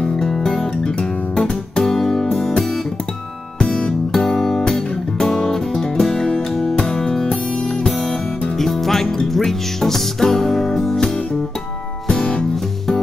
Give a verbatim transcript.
If I could reach the stars,